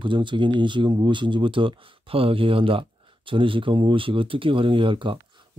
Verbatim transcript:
부정적인 인식은 무엇인지부터 파악해야 한다. 전의식과 무의식을 어떻게 활용해야 할까?